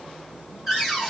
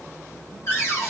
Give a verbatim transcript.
(no speech)